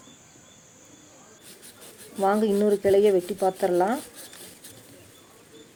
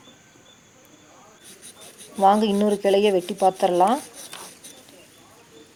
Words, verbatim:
வாங்க இன்னொரு கிளையை வெட்டி பார்த்துடலாம்.